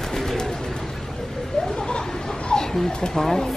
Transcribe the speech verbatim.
Schön verheizt.